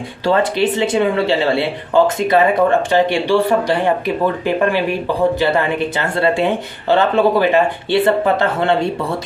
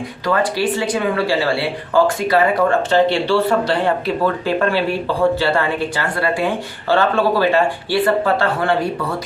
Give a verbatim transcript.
तो आज के इस लेक्चर में हम लोग जानने वाले हैं ऑक्सीकारक और अपचायक के दो शब्द हैं, आपके बोर्ड पेपर में भी बहुत ज़्यादा आने के चांस रहते हैं और आप लोगों को बेटा ये सब पता होना भी बहुत